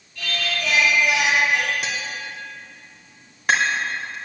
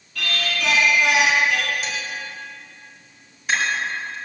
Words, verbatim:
(no speech)